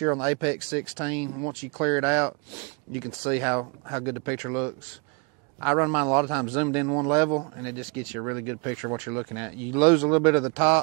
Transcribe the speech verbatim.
here on the Apex sixteen. Once you clear it out, you can see how, how good the picture looks. I run mine a lot of times zoomed in one level, and it just gets you a really good picture of what you're looking at. You lose a little bit of the top,